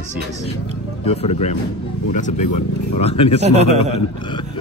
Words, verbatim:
See this. Do it for the gram. Oh, that's a big one. Hold on, it's a smaller one.